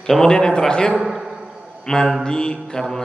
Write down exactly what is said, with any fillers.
Kemudian yang terakhir, mandi karena